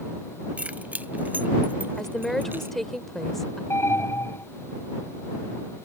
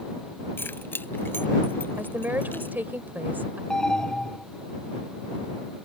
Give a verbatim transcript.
As the marriage was taking place,